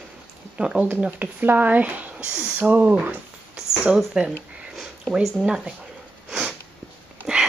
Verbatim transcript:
not old enough to fly. So, so thin. Weighs nothing.